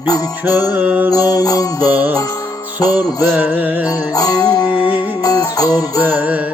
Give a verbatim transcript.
Bir kör oğlundan sor beni, sor beni.